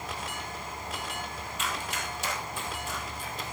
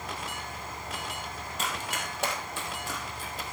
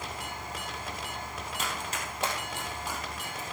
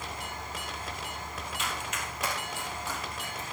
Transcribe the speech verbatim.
(no speech)